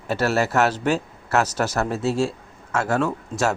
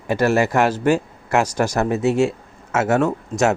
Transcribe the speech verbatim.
এটা লেখা আসবে, কাজটা সামনের দিকে আগানো যাবে।